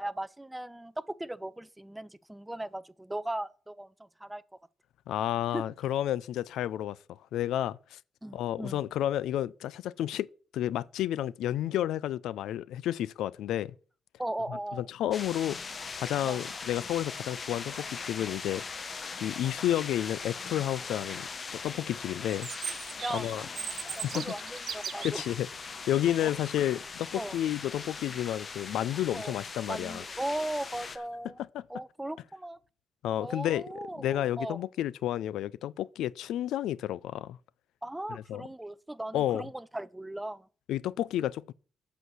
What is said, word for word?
맛있는 떡볶이를 먹을 수 있는지 궁금해가지고 너가 너가 엄청 잘할 것 같아. 아, 그러면 진짜 잘 물어봤어. 내가 응, 어 응, 우선 그러면 이거 짜- 살짝 좀 식, 되게 맛집이랑 연결해가지고 딱 말해줄 수 있을 것 같은데 우선, 우선 어어어어. 처음으로 가장 어. 내가 서울에서 가장 좋아하는 떡볶이 집은 이제 이 이수역에 있는 애플하우스라는 떡볶이 집인데 아마 야, 나 거기 완전 좋아해 나도. 그치. 여기는 사실 어. 떡볶이도 떡볶이지만 그 만두도 엄청 어. 맛있단 만, 말이야. 어, 맞아. 어, 그렇구나. 어, 근데 오, 내가 여기 어. 떡볶이를 좋아하는 이유가 여기 떡볶이에 춘장이 들어가. 아, 그래서, 그런 거였어? 나는 그런 어, 건 잘 몰라. 여기 떡볶이가 조금